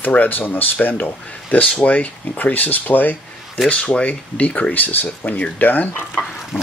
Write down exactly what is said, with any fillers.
threads on the spindle. This way increases play, this way decreases it. When you're done,